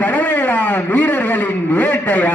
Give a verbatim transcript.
தலைமையிலான வீரர்களின் வேட்டையா